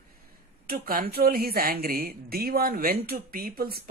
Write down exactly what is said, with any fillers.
To control his anger, Diwan went to people's